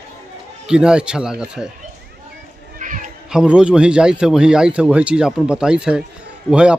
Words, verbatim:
किना अच्छा लागत है। हम रोज़ वहीं जाई थे, वहीं आई थे, वही चीज़ आपन बताई थे, वह